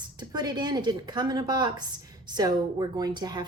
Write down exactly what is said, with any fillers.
to put it in. It didn't come in a box, so we're going to have